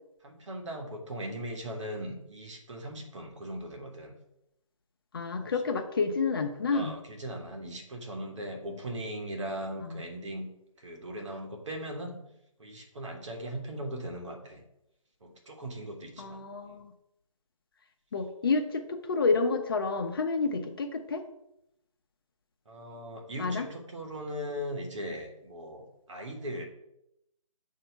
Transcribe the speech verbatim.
한 편당 보통 애니메이션은 이십 분, 삼십 분 그 정도 되거든. 아, 그렇게 막 그래가지고 길지는 않구나. 어, 길진 않아. 한 이십 분 전후인데 오프닝이랑 그 아, 엔딩 그 노래 나오는 거 빼면은 뭐 이십 분 안짝이 한 편 정도 되는 것 같아. 뭐 조금 긴 것도 있지만. 음. 어, 뭐, 이웃집 토토로 이런 것처럼 화면이 되게 깨끗해? 어, 이웃집 많아? 토토로는 이제 뭐 아이들